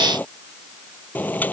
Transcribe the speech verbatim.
(no speech)